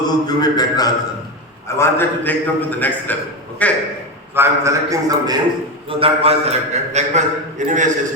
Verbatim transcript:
Who give me better answer. I wanted to take them to the next level. Okay? So I am selecting some names. So that was selected. Likewise, anyway,